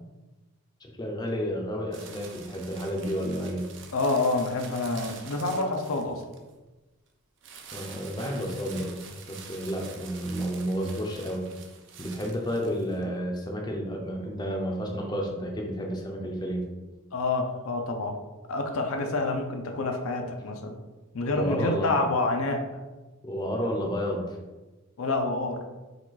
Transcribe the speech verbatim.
شكلك غالي غاوي اسماك بتحب الحاجات دي ولا ايه؟ اه اه بحب. انا ساعات بروح اصطاد اصلا. انا بحب اصطاد بس لا ما ما بصبرش قوي. بتحب طيب ال- السمك ال- انت ما فيهاش نقاش، انت اكيد بتحب السمك الفيليه. اه اه طبعا، اكتر حاجه سهله ممكن تاكلها في حياتك مثلا، من غير من وقار غير ولا تعب وعناء. وقار ولا بياض؟ ولا وقار.